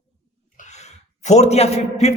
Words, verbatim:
fourth या fifth